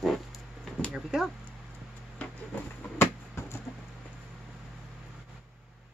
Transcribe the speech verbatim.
Here we go.